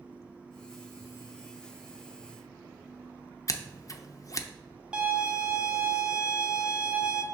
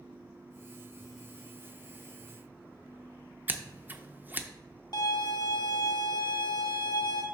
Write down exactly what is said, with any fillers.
(no speech)